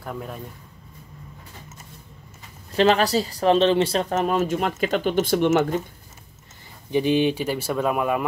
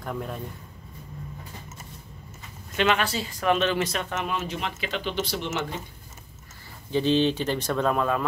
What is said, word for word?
kameranya. Terima kasih. Salam dari Mister. Kalau malam Jumat kita tutup sebelum maghrib, jadi tidak bisa berlama-lama.